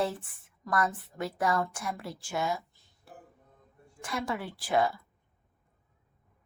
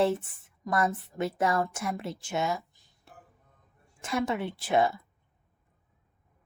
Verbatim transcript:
eight months without temperature. Temperature